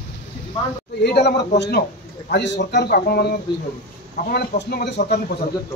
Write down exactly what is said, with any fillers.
এইটা আমার প্রশ্ন आज सरकार को आपण प्रश्न प्रश्न सरकार को पचार